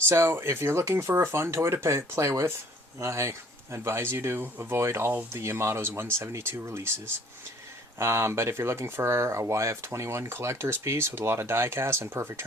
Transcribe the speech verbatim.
So, if you're looking for a fun toy to pay, play with, I advise you to avoid all of the Yamato's one seventy-two releases. Um, but if you're looking for a Y F twenty-one collector's piece with a lot of die cast and perfect